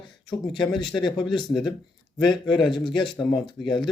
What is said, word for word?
çok mükemmel işler yapabilirsin dedim. Ve öğrencimiz gerçekten mantıklı geldi.